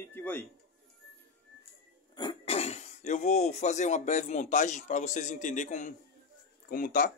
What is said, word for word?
Aí. Eu vou fazer uma breve montagem para vocês entenderem como, como tá.